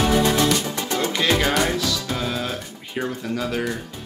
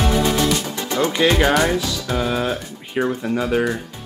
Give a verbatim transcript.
Okay guys, uh, here with another